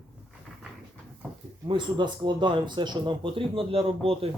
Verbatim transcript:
Ми сюди складаємо все, що нам потрібно для роботи.